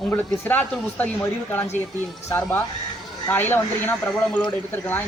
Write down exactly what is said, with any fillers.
உங்களுக்கு சிராத்துல் முஸ்தகீம் அறிவு களஞ்சியத்தின் சார்பாக காலையில் வந்தீங்கன்னா பிரபலங்களோடு எடுத்துருக்கலாம்.